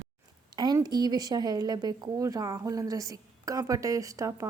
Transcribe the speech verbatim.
And ಈ ವಿಷಯ ಹೇಳಲೇಬೇಕು, ರಾಹುಲ್ ಅಂದರೆ ಸಿಕ್ಕಾಪಟ್ಟೆ ಇಷ್ಟಪ್ಪ.